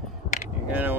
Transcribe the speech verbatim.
You're gonna